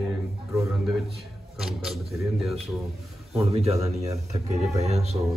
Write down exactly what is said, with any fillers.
Programme दे विच काम कर बथेरे हुंदे आ, सो हुण भी ज़्यादा नहीं यार, थक्के जे पे हैं। सो